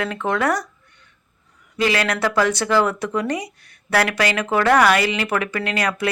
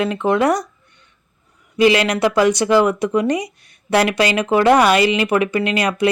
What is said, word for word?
అని కూడా వీలైనంత పల్చగా ఒత్తుకొని దానిపైన కూడా ఆయిల్ని పొడిపిండిని అప్లై